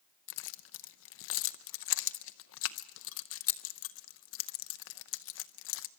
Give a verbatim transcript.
(no speech)